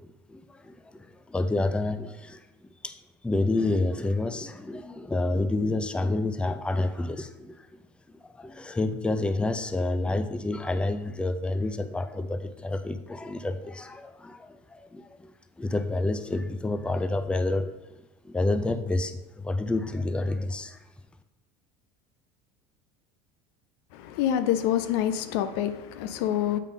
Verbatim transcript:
On the other hand, many uh, famous uh, individuals struggle with ha- unhappiness. Fame can enhance uh, life, it is align with the values and purpose, but it cannot improve inner peace. Without balance, fame become a burden of rather, rather than blessing. What did you think regarding this? Yeah, this was nice topic. So